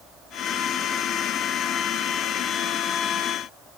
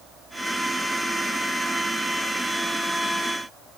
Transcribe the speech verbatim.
(no speech)